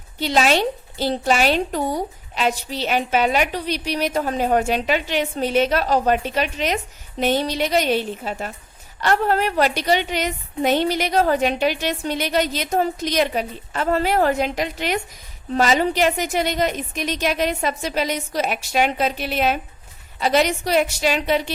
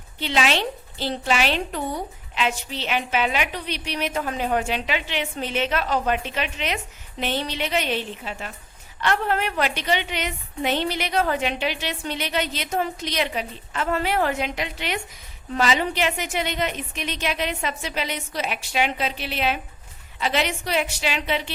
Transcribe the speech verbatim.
कि line incline to H P and parallel to V P में तो हमने हॉरिजॉन्टल ट्रेस मिलेगा और वर्टिकल ट्रेस नहीं मिलेगा, यही लिखा था। अब हमें वर्टिकल ट्रेस नहीं मिलेगा, हॉरिजॉन्टल ट्रेस मिलेगा, ये तो हम क्लियर कर लिए। अब हमें हॉरिजॉन्टल ट्रेस मालूम कैसे चलेगा, इसके लिए क्या करें, सबसे पहले इसको एक्सटेंड करके ले आए। अगर इसको एक्सटेंड करके